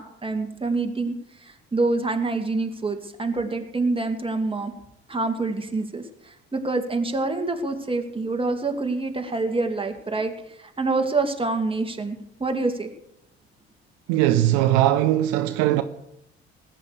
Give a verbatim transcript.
um, from eating those unhygienic foods and protecting them from uh, harmful diseases, because ensuring the food safety would also create a healthier life, right, and also a strong nation. What do you say? Yes, so having such kind of